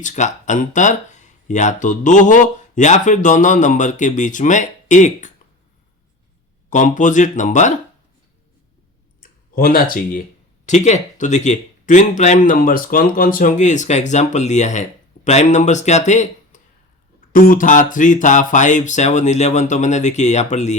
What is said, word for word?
का अंतर या तो दो हो या फिर दोनों नंबर के बीच में एक कॉम्पोजिट नंबर होना चाहिए। ठीक है, तो देखिए ट्विन प्राइम नंबर्स कौन कौन से होंगे, इसका एग्जांपल लिया है। प्राइम नंबर्स क्या थे, टू था, थ्री था, फाइव, सेवन, इलेवन, तो मैंने देखिए यहां पर लिया